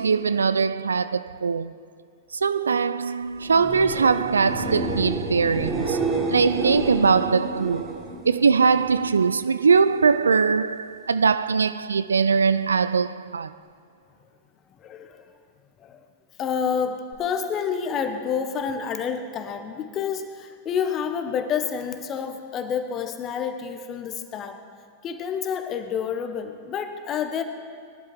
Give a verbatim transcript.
give another cat at home. Sometimes, shelters have cats that need pairings, and I think about that too. If you had to choose, would you prefer adopting a kitten or an adult cat? Uh, personally, I'd go for an adult cat because you have a better sense of uh, their personality from the start. Kittens are adorable, but uh, their